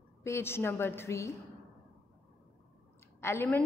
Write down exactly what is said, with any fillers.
Page number three. Element